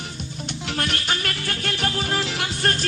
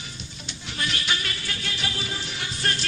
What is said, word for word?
Mani amit kecil bangunan maksud